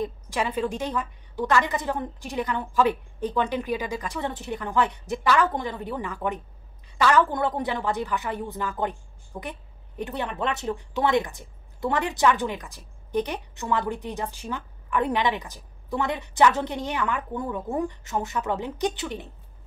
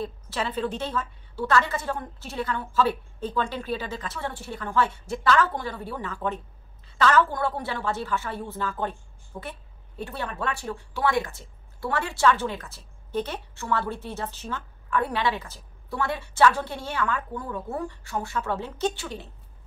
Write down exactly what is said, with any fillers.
Channel ফেরত দিতেই হয়। তো তাদের কাছে যখন চিঠি লেখানো হবে, এই কন্টেন্ট ক্রিয়েটারদের কাছেও যেন চিঠি লেখানো হয় যে তারাও কোনো যেন ভিডিও না করে, তারাও কোনো রকম যেন বাজে ভাষা ইউজ না করে। ওকে, এটুকুই আমার বলার ছিল তোমাদের কাছে, তোমাদের চারজনের কাছে, কে কে, সোমা, ধরিত্রী, জাস্ট সীমা আর ওই ম্যাডামের কাছে। তোমাদের চারজনকে নিয়ে আমার কোনো রকম সমস্যা প্রবলেম কিচ্ছুটি নেই।